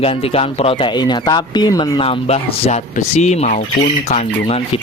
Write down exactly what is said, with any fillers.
gantikan proteinnya, tapi menambah zat besi maupun kandungan vitamin